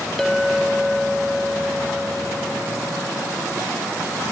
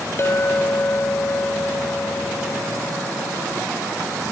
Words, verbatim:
(no speech)